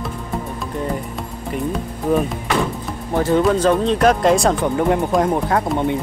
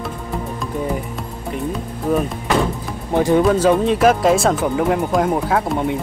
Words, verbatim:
Ok, kính gương, mọi thứ vẫn giống như các cái sản phẩm Đông Em một không hai một khác mà mình